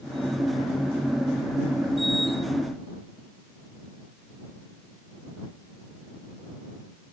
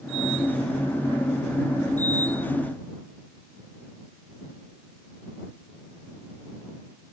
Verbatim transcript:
(no speech)